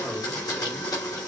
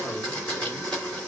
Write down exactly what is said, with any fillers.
(no speech)